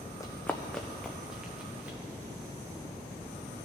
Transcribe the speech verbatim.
(no speech)